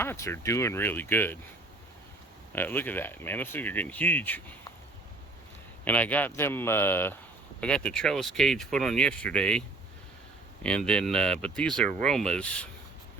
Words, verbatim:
spots are doing really good. Uh, look at that, man. Those things are getting huge. And I got them, uh, I got the trellis cage put on yesterday. And then, uh, but these are Romas.